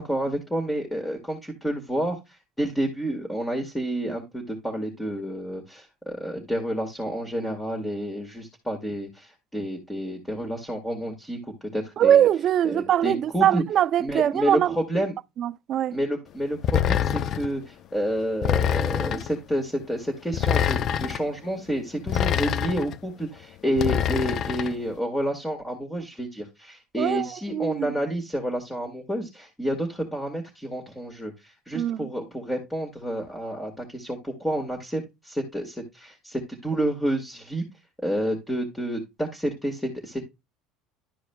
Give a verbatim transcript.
d'accord avec toi, mais euh, comme tu peux le voir, dès le début, on a essayé un peu de parler de, euh, euh, des relations en général et juste pas des, des, des, des relations romantiques ou peut-être des, Oui, je, je euh, parlais des de ça couples. même avec, Mais, euh, même mais en le amitié, problème, franchement. Ouais. mais le, mais le problème, c'est que euh, cette, cette, cette question de, de changement, c'est, c'est toujours relié au couple et, et, et aux relations amoureuses, je vais dire. Oui, Et si oui, on oui. analyse ces relations amoureuses, il y a d'autres paramètres qui rentrent en jeu. Juste Mm. pour, pour répondre à, à ta question, pourquoi on accepte cette, cette, cette douloureuse vie, euh, de, de, d'accepter cette, cette